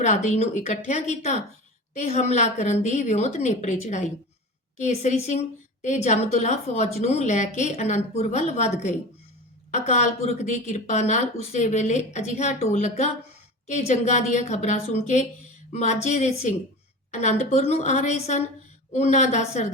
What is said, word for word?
ਬਰਾਦਰੀ ਨੂੰ ਇਕੱਠਿਆਂ ਕੀਤਾ ਤੇ ਹਮਲਾ ਕਰਨ ਦੀ ਵਿਉਂਤ ਨੇਪਰੇ ਚੜਾਈ। ਕੇਸਰੀ ਸਿੰਘ ਤੇ ਜਮਤੁਲਾ ਫੌਜ ਨੂੰ ਲੈ ਕੇ ਅਨੰਦਪੁਰ ਵੱਲ ਵੱਧ ਗਏ। ਅਕਾਲ ਪੁਰਖ ਦੀ ਕਿਰਪਾ ਨਾਲ ਉਸੇ ਵੇਲੇ ਅਜਿਹਾ ਟੋਲ ਲੱਗਾ ਕਿ ਜੰਗਾਂ ਦੀਆਂ ਖਬਰਾਂ ਸੁਣ ਕੇ ਮਾਝੇ ਦੇ ਸਿੰਘ ਅਨੰਦਪੁਰ ਨੂੰ ਆ ਰਹੇ ਸਨ। ਉਹਨਾਂ ਦਾ ਸਰਦਾਰ